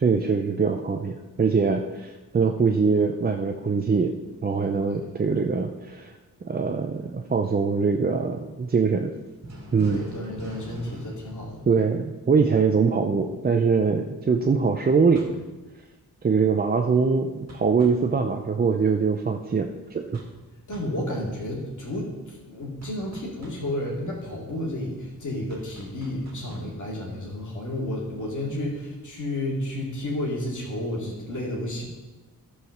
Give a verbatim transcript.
这个确实是比较方便，而且还能呼吸外面的空气，然后还能这个这个呃放松这个精神。嗯，对，锻炼锻炼身体都挺好的。对，我以前也总跑步，但是就总跑十公里，这个这个马拉松跑过一次半马之后就就放弃了。但我感觉足经常踢足球的人，应该跑步这一这一个体力上来讲也是很好，因为我我之前去去去踢过一次球，我是累得不行。